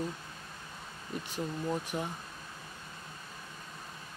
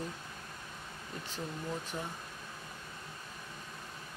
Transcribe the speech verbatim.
with some water.